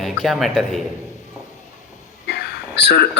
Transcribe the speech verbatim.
क्या मैटर है ये? सर